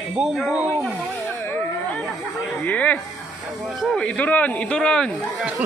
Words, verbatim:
Boom, boom. Yes. Oh, itu Ron, itu Ron.